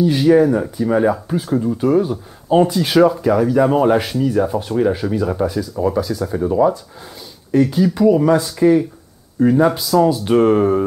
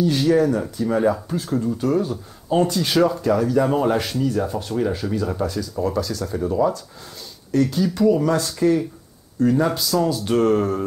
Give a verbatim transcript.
hygiène qui m'a l'air plus que douteuse, en t-shirt, car évidemment la chemise, et a fortiori la chemise repassée, repassée ça fait de droite, et qui pour masquer une absence de,